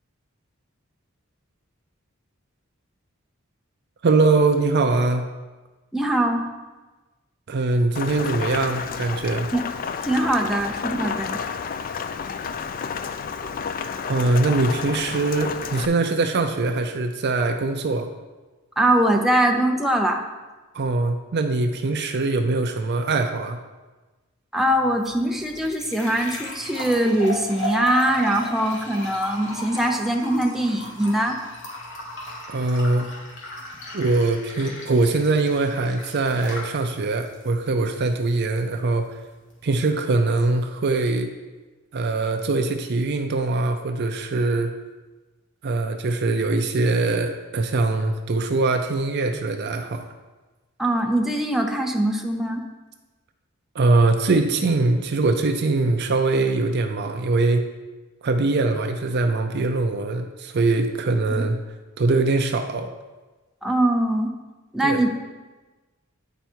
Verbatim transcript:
Hello，你好啊，你好，嗯，今天怎么样？感觉，挺挺好的，挺好的。嗯，那你平时你现在是在上学还是在工作？啊，我在工作了。哦，那你平时有没有什么爱好啊？啊，我平时就是喜欢出去旅行啊，然后可能闲暇时间看看电影。你呢？嗯，我平我现在因为还在上学，我可我是在读研，然后平时可能会呃做一些体育运动啊，或者是呃就是有一些呃像读书啊、听音乐之类的爱好。嗯，你最近有看什么书吗？呃，最近其实我最近稍微有点忙，因为快毕业了嘛，一直在忙毕业论文，所以可能读的有点少。哦，那你对，